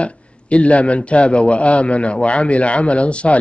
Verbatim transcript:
إلا من تاب وآمن وعمل عملا صالحا